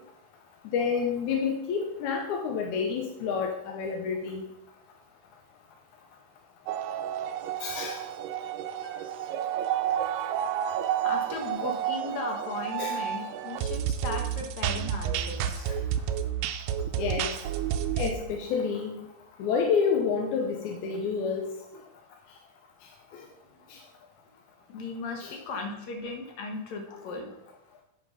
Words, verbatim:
Then we will keep track of our daily slot availability. After booking the appointment, we should start preparing answers. Yes, especially why do you want to visit the U S? We must be confident and truthful.